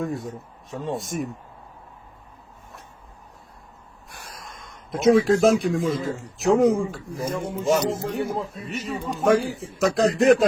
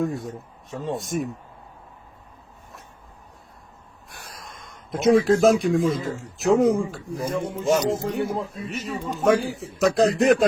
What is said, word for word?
телевізору. Шановні. Сім. Та чого ви кайданки не можете? Чому ви... Так, так а де та